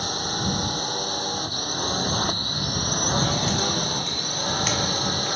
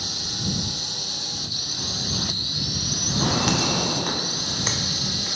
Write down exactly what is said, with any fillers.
(no speech)